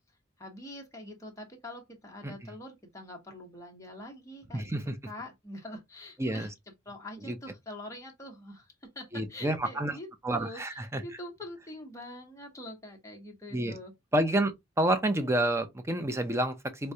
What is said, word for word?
Habis kayak gitu, tapi kalau kita ada Mhm. telur, kita nggak perlu belanja lagi kayak gitu, Kak. Tinggal Iya, udah s ceplok aja tuh juga. telurnya tuh. Itu ya Kayak makan nasi gitu. telur. Itu penting banget loh, Kak, kayak gitu Iya, itu. apalagi kan telur kan juga mungkin bisa bilang fleksibel